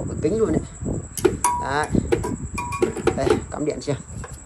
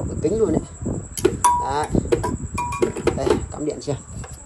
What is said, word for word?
của tính luôn đấy. Đấy. Đây, cắm điện chưa?